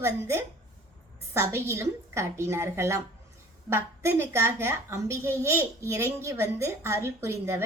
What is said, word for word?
வந்து சபையிலும் காட்டினார்களாம். பக்தனுக்காக அம்பிகையே இறங்கி வந்து அருள் புரிந்தவள்